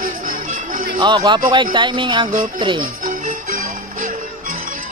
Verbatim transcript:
Oh, gwapo kay timing ang group three.